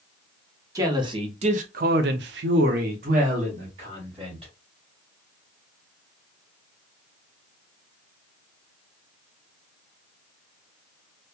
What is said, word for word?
Jealousy, discord, and fury dwell in the convent.